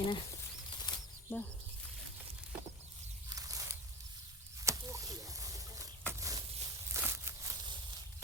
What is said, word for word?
นะเนาะ